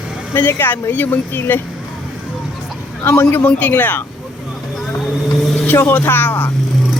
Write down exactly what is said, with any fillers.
บรรยากาศเหมือนอยู่เมืองจีนเลยเอาเหมือนอยู่เมืองจีนเลยอ่ะโชโฮทาวอ่ะ